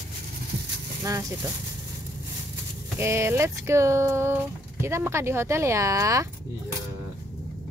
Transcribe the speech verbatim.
Nah situ. Oke, let's go. Kita makan di hotel ya. Iya.